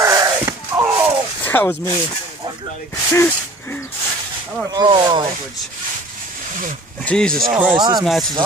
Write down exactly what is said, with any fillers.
Oh! That was me. I don't know language. Jesus Christ, this match is